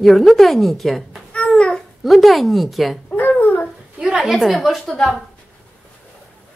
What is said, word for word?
Юр, ну дай Нике. Ну дай Нике. Юра, ну, я дай. тебе вот что дам.